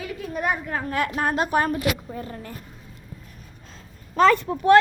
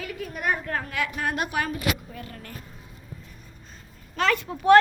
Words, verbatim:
இதுக்கு இங்கே தான் இருக்கிறாங்க. நான் தான் கோயம்புத்தூருக்கு போயிடுறேனே. காய்ஸ் இப்போ போய்